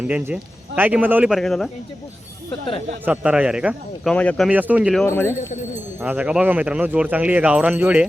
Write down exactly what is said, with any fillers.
त्यांचे काय किंमत लावली पाहिजे दादा? सत्तर हजार आहे का? कमी कमी जास्त होऊन गेली ओव्हरमध्ये? असं का? बघा मित्रांनो, जोड चांगली आहे, गावरान जोड आहे.